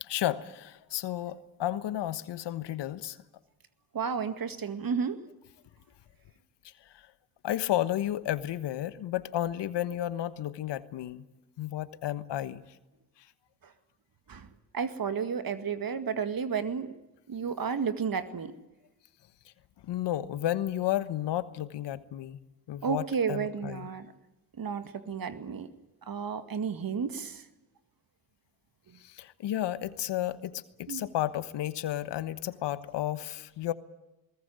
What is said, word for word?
Sure. So I'm gonna ask you some riddles. Wow, interesting. Mm-hmm. I follow you everywhere, but only when you are not looking at me. What am I? I follow you everywhere, but only when you are looking at me. No, when you are not looking at me. What Okay, am when you I? are not looking at me. Uh, any hints? Yeah, it's a it's it's a part of nature and it's a part of your